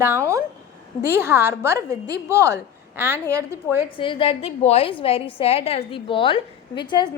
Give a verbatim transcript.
down the harbor with the ball. And here the poet says that the boy is very sad as the ball which has